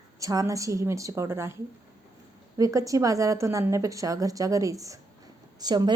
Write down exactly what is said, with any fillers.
छान अशी ही मिरची पावडर आहे. विकतची बाजारातून आणण्यापेक्षा घरच्या घरीच शंभर